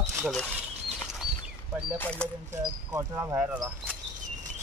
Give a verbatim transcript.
झालं. पडल्या पडल्या त्यांचा कोटळा बाहेर आला.